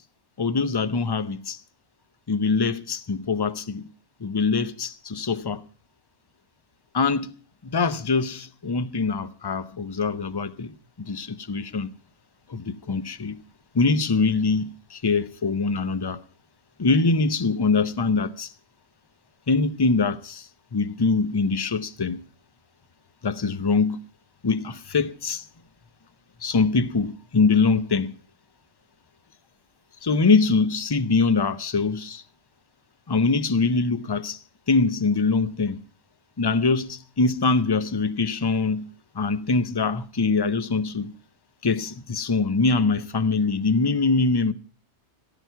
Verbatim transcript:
or those that don't have it, will be left in poverty, will be left to suffer. And that's just one thing I've, I've observed about the, the situation of the country. We need to really care for one another. We really need to understand that anything that we do in the short term that is wrong will affect some people in the long term. So we need to see beyond ourselves and we need to really look at things in the long term than just instant gratification and things that okay, I just want to get this one, me and my family, the me, me, me, me.